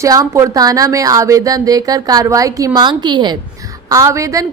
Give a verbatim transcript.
श्यामपुर थाना में आवेदन देकर कार्रवाई की मांग की है। आवेदन